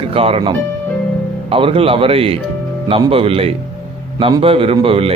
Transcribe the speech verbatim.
காரணம் அவர்கள் அவரை நம்பவில்லை, நம்ப விரும்பவில்லை.